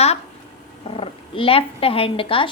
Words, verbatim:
आप left hand का